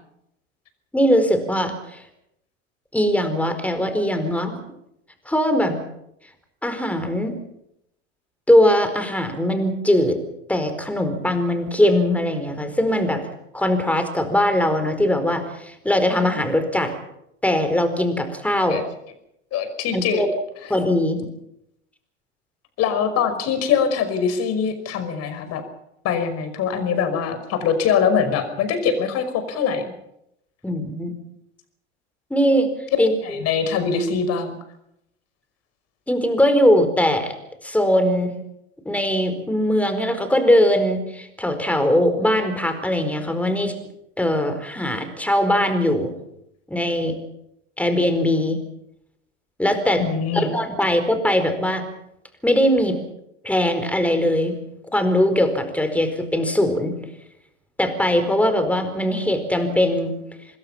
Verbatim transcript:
นี่รู้สึกว่าอีหยังวะแอบว่าอีหยังเนาะเพราะว่าแบบอาหารตัวอาหารมันจืดแต่ขนมปังมันเค็มอะไรอย่างเงี้ยค่ะซึ่งมันแบบคอนทราสต์กับบ้านเราเนาะที่แบบว่าเราจะทำอาหารรสจัดแต่เรากินกับข้าวที่จืดพอดีแล้วตอนที่เที่ยวทบิลิซีนี่ทำยังไงคะแบบไปยังไงเพราะว่าอันนี้แบบว่าขับรถเที่ยวแล้วเหมือนแบบมันก็เก็บไม่ค่อยครบเท่าไหร่อืมนี่ที่ไหนในทบิลิซีบ้างจริงๆก็อยู่แต่โซนในเมืองนี่แหละค่ะก็เดินแถวแถวบ้านพักอะไรเงี้ยค่ะเพราะว่านี่เอ่อหาเช่าบ้านอยู่ใน Airbnb แล้วแต่แล้วตอนไปก็ไปแบบว่าไม่ได้มีแพลนอะไรเลย ความรู้เกี่ยวกับจอร์เจียคือเป็นศูนย์แต่ไปเพราะว่าแบบว่ามันเหตุจำเป็น